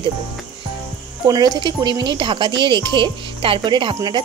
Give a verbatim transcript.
দেব। পনেরো থেকে কুড়ি মিনিট ঢাকা দিয়ে রেখে তারপরে ঢাকনাটা